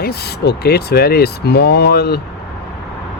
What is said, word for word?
nice. Okay, it's very small